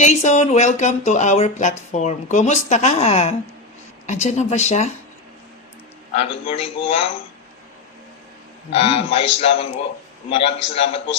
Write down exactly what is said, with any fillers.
Jason, welcome to our platform. Kumusta ka? Andiyan na ba siya? Uh, good morning po, ma'am. Uh, maayos lamang po. Maraming salamat po